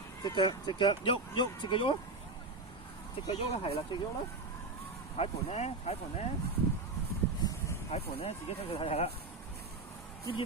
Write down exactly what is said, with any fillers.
这个这个喐喐，这个喐，这个喐啦，係啦，這個喐啦。睇盤咧，睇盤咧，睇盤咧，自己出去睇下啦。